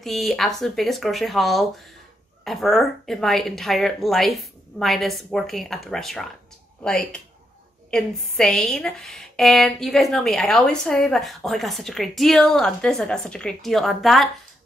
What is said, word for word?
The absolute biggest grocery haul ever in my entire life, minus working at the restaurant. Like, insane. And you guys know me, I always say about, oh, I got such a great deal on this, I got such a great deal on that.